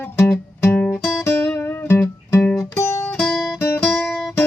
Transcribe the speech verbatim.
(no speech)